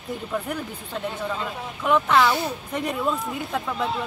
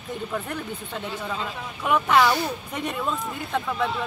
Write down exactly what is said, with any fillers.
kehidupan saya lebih susah dari orang-orang. Kalau tahu saya nyari uang sendiri tanpa bantuan